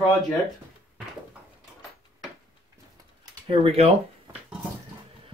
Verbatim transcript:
project. Here we go.